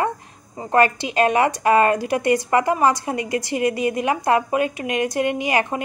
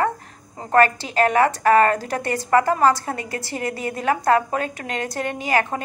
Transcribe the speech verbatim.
কয়েকটি এলাচ আর দুটো তেজপাতা মাঝখান দিক দিয়ে ছিঁড়ে দিয়ে দিলাম। তারপর একটু নেড়েচেড়ে নিয়ে এখন